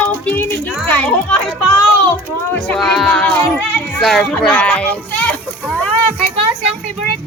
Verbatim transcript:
Kinikikan. Oh, kay Pao. Oh, siya kay Pao. Surprise. Ah, kay Pao siyang favorite